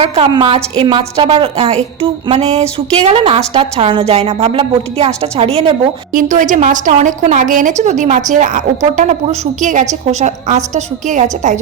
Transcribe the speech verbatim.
Cup মাছ, এই মাছটা আবার একটু মানে শুকিয়ে গেলে না আঁশটা ছাড়ানো যায় না। ভাবলাম বটি দিয়ে আঁশটা ছাড়িয়ে নেবো, কিন্তু এই যে মাছটা অনেকক্ষণ আগে এনেছে তো, দিয়ে মাছের উপরটা না পুরো শুকিয়ে গেছে, খোসা আঁশটা শুকিয়ে গেছে, তাই